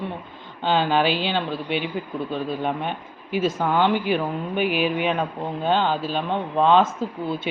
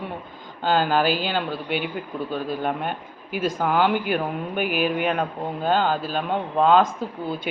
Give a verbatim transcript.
நிறைய நம்மளுக்கு பெனிஃபிட் கொடுக்கறது இல்லாமல் இது சாமிக்கு ரொம்ப ஏர்வையான பூங்க. அது இல்லாமல் வாஸ்து பூ